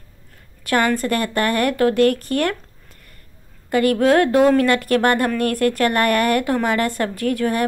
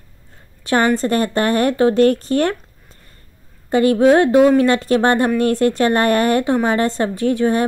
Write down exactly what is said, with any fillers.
Chance रहता है। तो देखिए करीब दो मिनट के बाद हमने इसे चलाया है तो हमारा सब्जी जो है